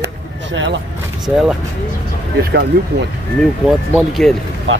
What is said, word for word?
Sela. Sela. Esse cara, mil conto. Mil conto, manda que ele.